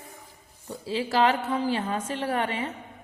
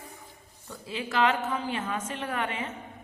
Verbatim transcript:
तो एक आर्क हम यहाँ से लगा रहे हैं